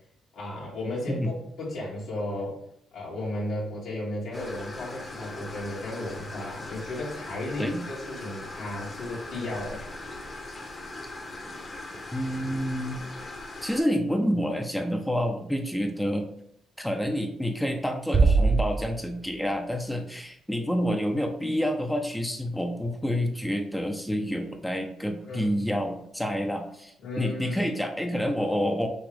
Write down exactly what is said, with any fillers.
啊、我们先不不讲说，呃，我们的国家有没有这样的文化，或其他国家有没有这样的文化啦。我觉得财力这对，个事情它是必要的。嗯，其实你问我来讲的话，我会觉得可能你你可以当做一个红包这样子给啊，但是你问我有没有必要的话，其实我不会觉得是有那一个必嗯要在啦。你你可以嗯讲，哎，可能我我我